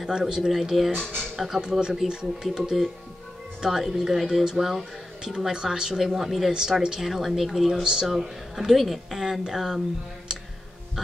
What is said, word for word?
I thought it was a good idea. A couple of other people people did thought it was a good idea as well. People in my class really want me to start a channel and make videos, so I'm doing it. And um,